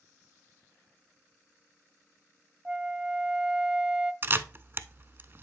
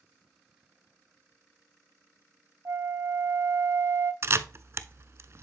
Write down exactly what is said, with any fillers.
(no speech)